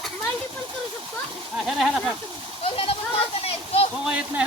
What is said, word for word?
मांडी पण करू शकतो. ह्याला ह्याला सांग. तो ह्याला पण बोलता नाही. तो येत नाही.